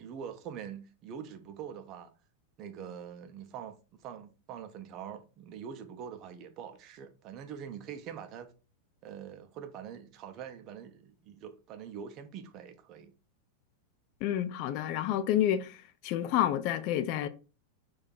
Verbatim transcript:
如果后面油脂不够的话，那个你放放放了粉条儿那油脂不够的话也不好吃。反正就是你可以先把它，呃，或者把那炒出来，把那油把那油先避出来也可以。嗯，好的。然后根据情况，我再可以再